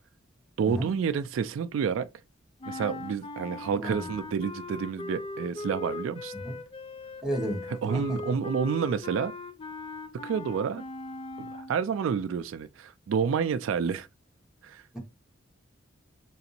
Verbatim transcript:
Hı hı. Doğduğun yerin sesini duyarak, mesela biz hani halk arasında delici dediğimiz bir e, silah var, biliyor Hı musun? hı. Evet, evet. Onun, onun, onunla mesela sıkıyor duvara, her zaman öldürüyor seni. Doğman yeterli.